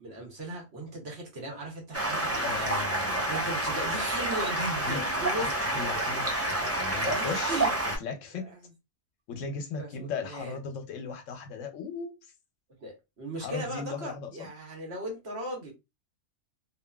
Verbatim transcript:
من امثلها وانت داخل تنام، عارف انت ممكن تبقى دي حلوه جدا. تخش تلكفت وتلاقي جسمك يبدا الحراره تفضل تقل واحده واحده، ده اوف. المشكله بقى ده يعني لو انت راجل